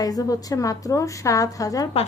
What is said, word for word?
Price হচ্ছে মাত্র সাত হাজার পাঁচশো।